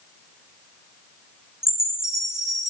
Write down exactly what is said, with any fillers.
(no speech)